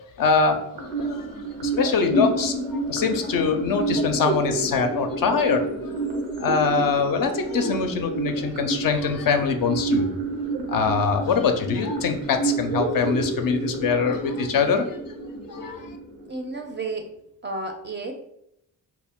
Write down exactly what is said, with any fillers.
Uh, especially dogs seems to notice when someone is sad or tired. Uh, well, I think this emotional connection can strengthen family bonds too. Uh, what about you? Do you think pets can help families, communities better with each other? In a way, uh, yeah,